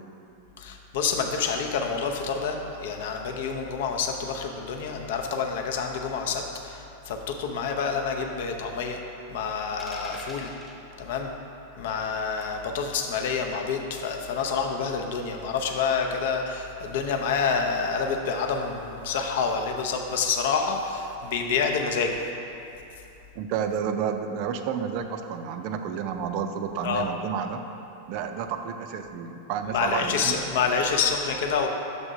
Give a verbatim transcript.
بص ما اكدبش عليك، انا موضوع الفطار ده يعني انا باجي يوم الجمعه والسبت بخرب الدنيا، انت عارف طبعا الاجازه عندي جمعه وسبت، فبتطلب معايا بقى ان انا اجيب طعميه مع فول، تمام، مع بطاطس مقليه مع بيض، ف- فانا صراحه ببهدل الدنيا، ما اعرفش بقى كده الدنيا معايا قلبت بعدم صحه ولا ايه بالظبط، بس صراحه بي- بيعدل مزاجي. انت ده ده ده, ده يا باشا، ده المزاج اصلا عندنا كلنا. موضوع الفول والطعميه يوم اه، الجمعه ده، ده ده تقليد اساسي. بقى الناس مع على العيش بعض الس... اليوم. مع العيش السخن كده.